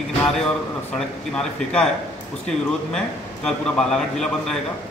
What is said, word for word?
किनारे और सड़क के किनारे फेंका है, उसके विरोध में कल पूरा बालाघाट जिला बंद रहेगा।